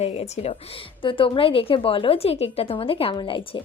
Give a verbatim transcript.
হয়ে গেছিলো। তো তোমরাই দেখে বলো যে কেকটা তোমাদের কেমন লাগছে।